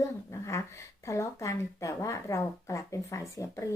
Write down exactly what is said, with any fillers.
รื่องนะคะทะเลาะกันแต่ว่าเรากลับเป็นฝ่ายเสียเปรียบ